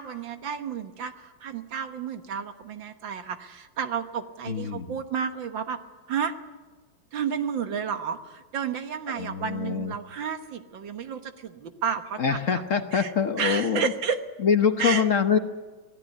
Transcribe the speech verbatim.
วันเนี้ยได้หมื่นเก้าพันเก้าหรือหมื่นเก้าเราก็ไม่แน่ใจอะค่ะแต่เราตกใจอืที่เขาพูดมมากเลยว่าแบบฮะเดินเป็นหมื่นเลยเหรอเดินได้ยังไงอะวันหนึ่งเราห้าสิบเรายังไม่รู้จะถึงหรือเปล่าเพราะหนักอะ โอ้ไม่ลุกเข้าห้องน้ำเลย